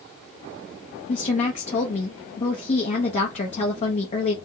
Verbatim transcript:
Mister Max told me. Both he and the doctor telephoned me early